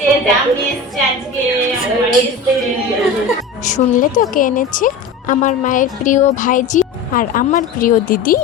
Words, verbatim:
শুনলে তো কে এনেছে? আমার মায়ের প্রিয় ভাইজি আর আমার প্রিয় দিদি।